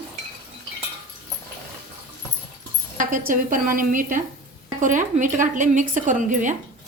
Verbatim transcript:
टाकायचं चवीप्रमाणे मीठ टाकूया. मीठ घातले, मिक्स करून घेऊया.